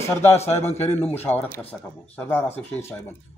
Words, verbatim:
सरदार साहिबन करी नु मुशावरत कर सकबो सरदार आसिफ शहीद साहिबन